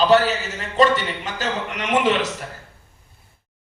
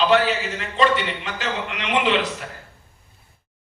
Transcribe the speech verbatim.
ಅಭಾರಿಯಾಗಿದ್ದೇನೆ, ಕೊಡ್ತೀನಿ ಮತ್ತೆ ಮುಂದುವರಿಸ್ತಾರೆ.